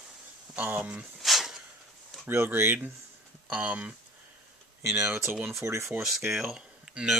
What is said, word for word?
um, real grade. Um, you know, it's a one forty-four scale. No